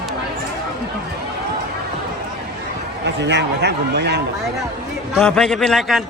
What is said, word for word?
มาสิย่างไปทางคุณบ่ย่างต่อไปจะเป็นรายการ